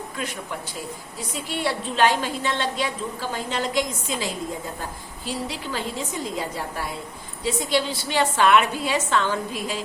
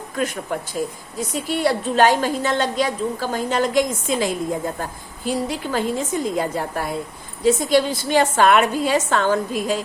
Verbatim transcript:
कृष्ण पक्ष है। जिससे कि अब जुलाई महीना लग गया, जून का महीना लग गया, इससे नहीं लिया जाता, हिंदी के महीने से लिया जाता है। जैसे कि अब इसमें आषाढ़ भी है, सावन भी है,